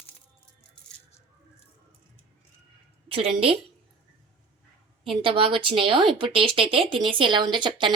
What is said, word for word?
చూడండి ఎంత బాగా వచ్చినాయో. ఇప్పుడు టేస్ట్ అయితే తినేసి ఎలా ఉందో చెప్తాను.